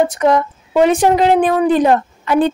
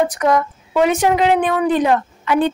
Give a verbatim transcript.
का पोलिसांकडे नेऊन दिलं आणि